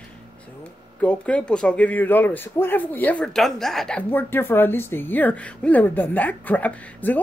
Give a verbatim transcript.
So, okay, pues I'll give you a dollar. I said, when have we ever done that? I've worked here for at least a year. We've never done that crap. He's like,